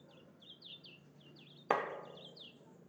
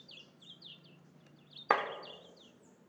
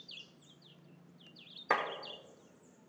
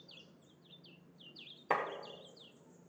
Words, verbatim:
(no speech)